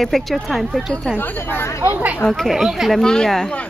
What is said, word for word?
Picture time, picture time. Okay. Okay, let me uh